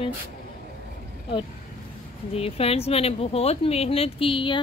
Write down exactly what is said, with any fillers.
और जी फ्रेंड्स, मैंने बहुत मेहनत की है